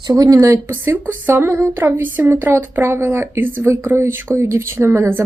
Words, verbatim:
Сьогодні навіть посилку з самого утра в вісім утра відправила із викроєчкою. Дівчина в мене